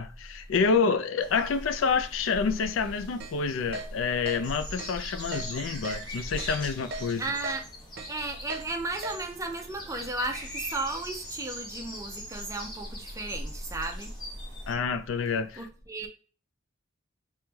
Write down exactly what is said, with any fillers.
Eu, aqui o pessoal acho que chama, não sei se é a mesma coisa, é, mas o pessoal chama Zumba, não sei se é a mesma coisa. Ah, é, é, é mais ou menos a mesma coisa, eu acho que só o estilo de músicas é um pouco diferente, sabe? Ah, tô ligado. Porque